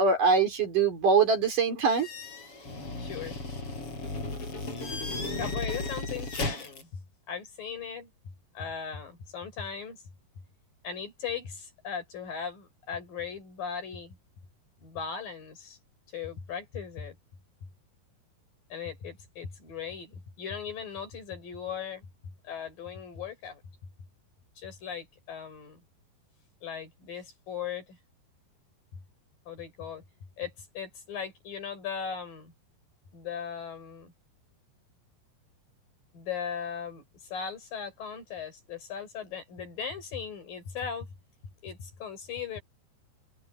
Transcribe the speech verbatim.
or I should do both at the same time? Sure. Capoeira sounds interesting. I've seen it uh, sometimes, and it takes uh, to have a great body balance to practice it, and it, it's it's great. You don't even notice that you are uh, doing workout, just like um, like this sport. How they call it? It's it's like you know the um, the um, the salsa contest, the salsa, dan- the dancing itself, it's considered